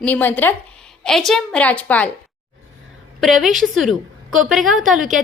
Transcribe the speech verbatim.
निमंत्रक H M राजपाल. प्रवेश सुरू. कोपरगाव तालुक्यात